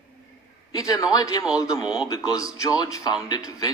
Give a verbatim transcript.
It annoyed him all the more because George found it very